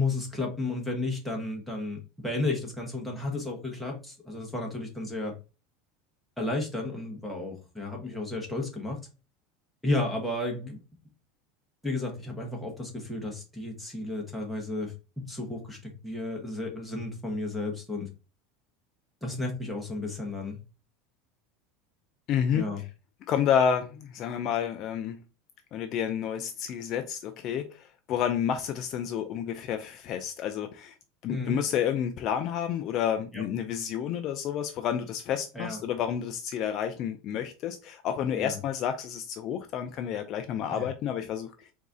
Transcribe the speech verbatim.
muss es klappen und wenn nicht, dann dann beende ich das Ganze und dann hat es auch geklappt. Also, das war natürlich dann sehr erleichternd und war auch ja, hat mich auch sehr stolz gemacht. Ja, aber g wie gesagt, ich habe einfach auch das Gefühl, dass die Ziele teilweise zu hoch gesteckt wir se sind von mir selbst und das nervt mich auch so 'n bisschen dann. Mhm. Ja. Kommen da, sagen wir mal, ähm, wenn du dir 'n neues Ziel setzt, okay, woran machst du das denn so ungefähr fest? Also, du du Mhm. musst ja irgend 'n Plan haben oder Ja. 'n 'ne Vision oder so was, woran du das festmachst Ja. oder warum du das Ziel erreichen möchtest. Auch wenn du erst Ja. mal sagst, es ist zu hoch, daran können wir ja gleich noch mal Ja. arbeiten, aber ich versuche